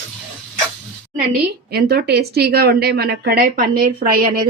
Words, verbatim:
అండి ఎంతో టేస్టీగా ఉండే మన కడాయి పన్నీర్ ఫ్రై అనేది